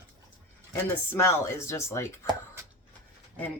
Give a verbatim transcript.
And the smell is just like, and